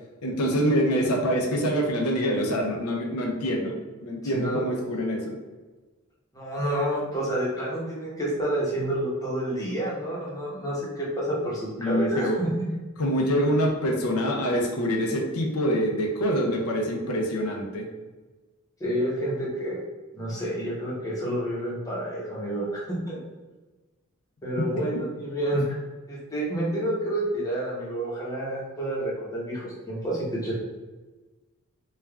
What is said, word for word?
Entonces me, me desaparezco y salgo al final del nivel. O sea, no, no, no entiendo. No Sí, entiendo cómo no, descubren eso. no, no, o sea, de plano tienen que estar haciéndolo todo el día, ¿no? No, no sé qué pasa por su Y cabeza. co- cómo llega una persona a descubrir ese tipo de, de cosas, me parece impresionante. Sí, es gente que, no sé, yo creo que solo viven para eso, amigo. Pero bueno, ni bien. Este, me tengo que retirar, amigo. Ojalá puedas recordar viejos tiempos y te eches